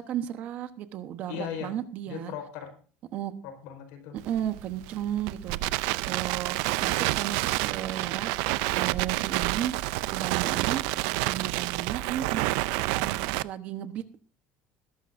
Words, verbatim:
kan serak gitu, udah Iya rock iya, banget dia. dia proker, Oh, rock banget itu. kenceng gitu. Kalau nanti kalau eh, ya, kalau si ini udah lama si Megamind ini pas lagi ngebeat